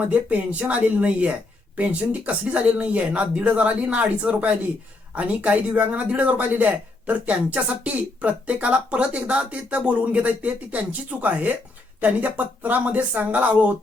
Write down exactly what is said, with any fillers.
मध्ये पेन्शन आलेली नाहीये, पेन्शन ती कसलीच आलेली नाहीये, ना दीड हजार आली ना अडीच हजार रुपये आली, आणि काही दिव्यांगांना दीड हजार रुपये आलेले आहे. तर त्यांच्यासाठी प्रत्येकाला परत एकदा ते बोलवून घेता येते, ती त्यांची चूक आहे. त्यांनी त्या पत्रामध्ये सांगायला हवं होतं